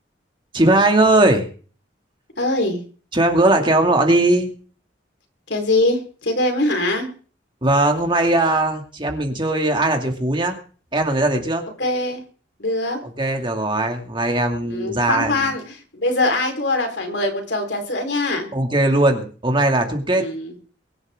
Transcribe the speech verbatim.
Chị Mai Anh ơi, Ơi, cho em gỡ lại kèo ông nọ đi. kiểu gì? Chơi game ấy hả? Vâng, hôm nay à, chị em mình chơi ai là triệu phú nhá. Em là người ra thế trước. Ok, được. Ok, được rồi. Hôm nay em Ừ, khoan ra. khoan. Bây giờ ai thua là phải mời một chầu trà sữa nha. Ok luôn. Hôm nay là chung kết. Ừ,